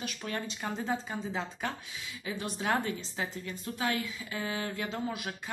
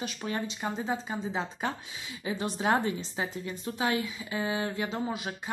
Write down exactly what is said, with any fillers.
też pojawić kandydat, kandydatka do zdrady niestety, więc tutaj wiadomo, że